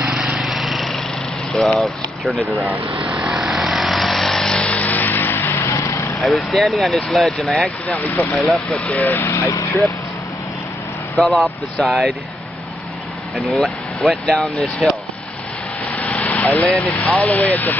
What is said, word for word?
So I'll turn it around. I was standing on this ledge and I accidentally put my left foot there. I tripped, fell off the side, and le went down this hill. I landed all the way at the